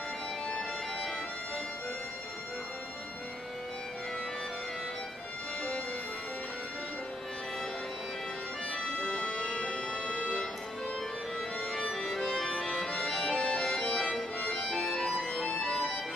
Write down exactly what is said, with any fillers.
(no speech)